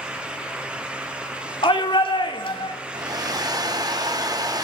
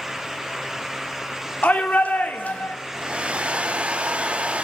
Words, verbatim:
Are you ready?